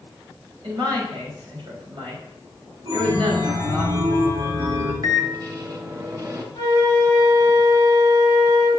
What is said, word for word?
In my case, interrupted Mike, there was none of that philosophy.